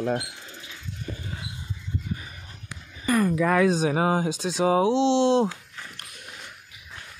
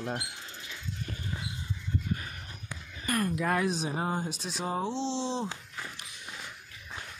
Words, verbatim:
guys होइन यस्तै छ ऊ